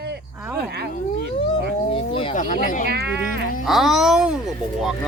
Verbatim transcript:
เอาเอาบอกบอกเนาะ